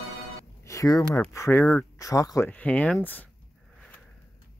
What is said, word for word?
Here are my prayer chocolate hands.